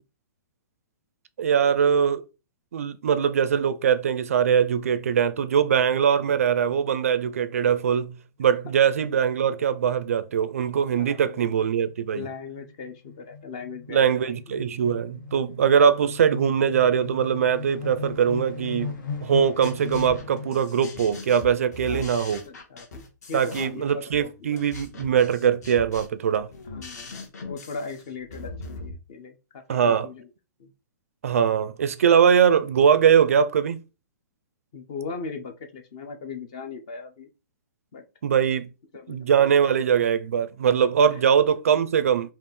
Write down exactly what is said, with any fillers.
यार ल- मतलब जैसे लोग कहते हैं कि सारे एजुकेटेड हैं, तो जो बैंगलोर में रह रहा है वो बंदा एजुकेटेड है फुल। बट जैसे ही बैंगलोर के आप बाहर जाते हो, उनको हिंदी तक नहीं बोलनी आती भाई। लैंग्वेज का इशू तो रहता है, लैंग्वेज बैरियर। लैंग्वेज का इशू है। तो अगर आप उस साइड घूमने जा रहे हो तो मतलब मैं तो ये प्रेफर करूंगा कि हो, कम से कम आपका पूरा ग्रुप हो, कि आप ऐसे अकेले ना हो। अच्छा, फिर ताकि हाँ मतलब मतलब सेफ्टी भी मैटर करती है यार वहाँ पे थोड़ा। हाँ, वो थोड़ा आइसोलेटेड अच्छा नहीं है, अकेले काफी हाँ। कंफ्यूजन करती है। हाँ, इसके अलावा यार गोवा गए हो क्या आप कभी? गोवा मेरी बकेट लिस्ट में है, मैं कभी जा नहीं पाया अभी, बट भाई जरूर जाऊंगा। जाने वाली जगह है एक बार, मतलब और जाओ तो कम से कम